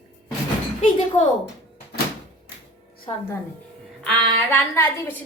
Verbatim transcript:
এই দেখো সাবধানে। আর রান্না আজকে বেশি